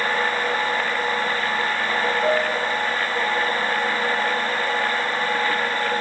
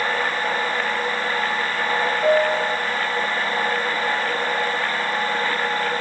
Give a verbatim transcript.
(no speech)